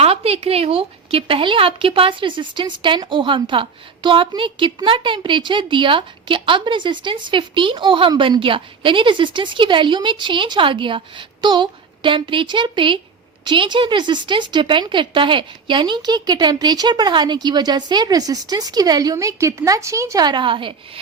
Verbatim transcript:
आप देख रहे हो कि पहले आपके पास रेजिस्टेंस टेन ओहम था, तो आपने कितना टेम्परेचर दिया कि अब रेजिस्टेंस फिफ्टीन ओहम बन गया, यानी रेजिस्टेंस की वैल्यू में चेंज आ गया। तो टेम्परेचर पे चेंज इन रेजिस्टेंस डिपेंड करता है, यानी कि टेम्परेचर बढ़ाने की वजह से रेजिस्टेंस की वैल्यू में कितना चेंज आ रहा है।